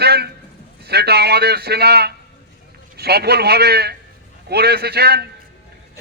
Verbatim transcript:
সেটা আমাদের সেনা সফলভাবে করে এসেছেন।